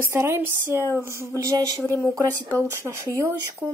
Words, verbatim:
Постараемся в ближайшее время украсить получше нашу елочку.